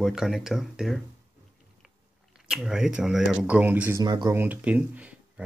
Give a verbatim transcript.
board connector there. Right, and I have a ground. This is my ground pin.